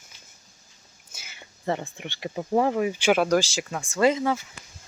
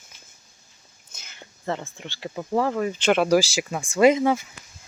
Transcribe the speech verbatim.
Зараз трошки поплаваю. Вчора дощик нас вигнав.